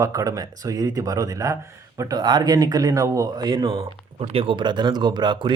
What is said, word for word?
ಕಡಿಮೆ. ಸೊ ಈ ರೀತಿ ಬರೋದಿಲ್ಲ. ಬಟ್ ಆರ್ಗ್ಯಾನಿಕಲ್ಲಿ ನಾವು ಏನು ಕೊಟ್ಟಿಗೆ ಗೊಬ್ಬರ, ದನದ ಗೊಬ್ಬರ, ಕುರಿ